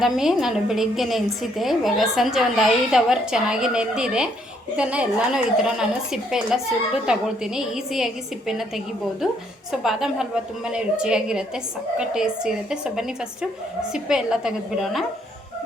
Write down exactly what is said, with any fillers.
ಬಾದಾಮಿ ನಾನು ಬೆಳಿಗ್ಗೆ ನೆನೆಸಿದ್ದೆ. ಇವಾಗ ಸಂಜೆ ಒಂದು ಐದು ಅವರ್ ಚೆನ್ನಾಗಿ ನೆಂದಿದೆ. ಇದನ್ನು ಎಲ್ಲನೂ ಈ ಥರ ನಾನು ಸಿಪ್ಪೆ ಎಲ್ಲ ಸುಲಿದು ತಗೊಳ್ತೀನಿ. ಈಸಿಯಾಗಿ ಸಿಪ್ಪೆನ ತೆಗಿಬೋದು. ಸೊ ಬಾದಾಮ್ ಹಲ್ವಾ ತುಂಬಾ ರುಚಿಯಾಗಿರುತ್ತೆ, ಸಕ್ಕ ಟೇಸ್ಟ್ ಇರುತ್ತೆ. ಸೊ ಬನ್ನಿ ಫಸ್ಟು ಸಿಪ್ಪೆ ಎಲ್ಲ ತೆಗೆದುಬಿಡೋಣ.